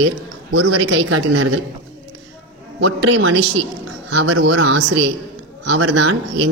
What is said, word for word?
பேர் ஒருவரை கை காட்டினார்கள். ஒற்றை மனுஷி, அவர் ஓர் ஆசிரியை. அவர்தான்